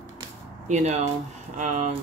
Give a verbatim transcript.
you know, um,